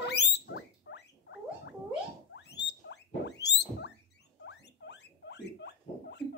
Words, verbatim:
(no speech)